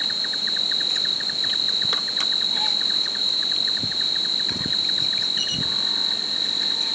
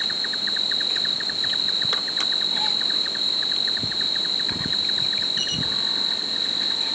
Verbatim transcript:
(no speech)